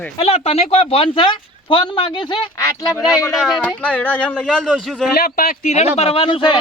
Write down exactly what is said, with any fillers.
એટલે તને કોઈ ભણ છે ફોન માંગે છે આટલા બધા એડા છે આટલા એડા છે લઈ આલ દોશું છે એટલે પાક તિરણ પરવાનું છે